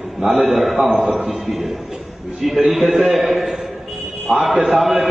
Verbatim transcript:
Knowledge रखता हूं सब चीज की है। इसी तरीके से आपके सामने